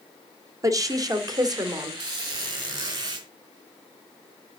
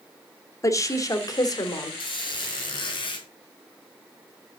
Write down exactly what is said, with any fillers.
But she shall kiss her mom.